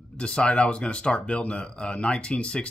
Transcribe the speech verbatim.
decided I was going to start building a, a nineteen sixty